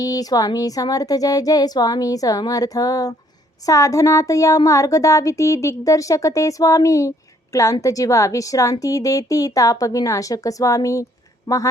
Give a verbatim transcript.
स्वामी समर्थ जय जय स्वामी समर्थ। साधनात या मार्ग दाविती दिग्दर्शक ते स्वामी, क्लांत जीवा विश्रांती देती ताप विनाशक स्वामी। महा